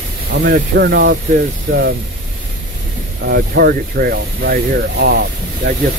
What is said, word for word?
I'm going to turn off this um, uh, target trail right here off. That gets